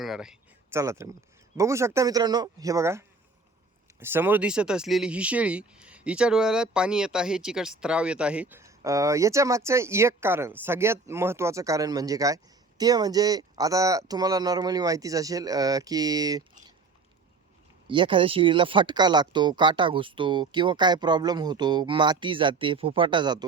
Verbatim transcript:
आहे. चला तर मग बघू शकता मित्रांनो, हे बघा समोर दिसत असलेली ही शेळी, हिच्या डोळ्याला पाणी येत आहे, चिकट स्त्राव येत आहे. याच्या मागचं एक कारण, सगळ्यात महत्त्वाचं कारण म्हणजे काय, ते म्हणजे आता तुम्हाला नॉर्मली माहितीच असेल की एखाद्या शेळीला फटका लागतो, काटा घुसतो किंवा काय प्रॉब्लेम होतो, माती जाते, फुफाटा जातो.